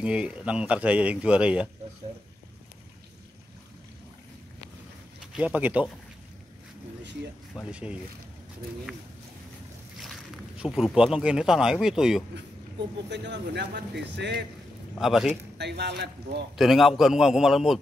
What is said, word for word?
Ini nang Karsaya yang juara ya. Siapa gitu? Malaysia. Malaysia ya. Subur banget nang kene tanah itu yo. Pupuknya nganggo amat dhisik. Apa sih? Tai walet, Mbok. Dene aku gak nganggo malah